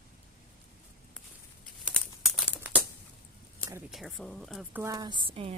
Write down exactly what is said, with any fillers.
Gotta be careful of glass and